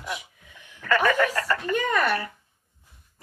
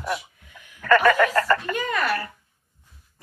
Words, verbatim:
Uh, oh, yeah.